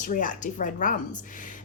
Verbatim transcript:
reactive red runs.